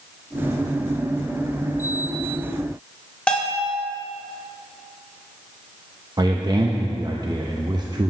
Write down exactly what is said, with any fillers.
I abandoned the idea and withdrew